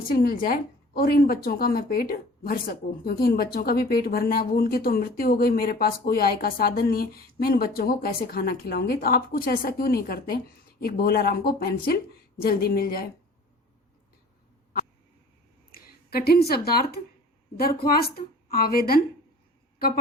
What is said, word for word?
मिल जाए और इन बच्चों का मैं पेट भर सकूं, क्योंकि इन बच्चों का भी पेट भरना है। वो उनकी तो मृत्यु हो गई, मेरे पास कोई आय का साधन नहीं है, मैं इन बच्चों को कैसे खाना खिलाऊंगी। तो आप कुछ ऐसा क्यों नहीं करते, एक भोला राम को पेंसिल जल्दी मिल जाए। कठिन शब्दार्थ, दरख्वास्त, आवेदन,